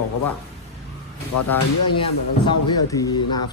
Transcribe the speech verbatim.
các bạn. Và những anh em ở đằng sau kia thì là